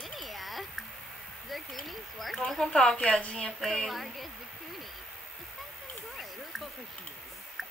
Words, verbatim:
Vamos contar uma piadinha pra ele.